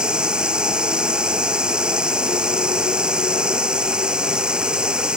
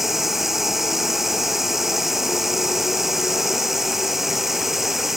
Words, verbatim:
(no speech)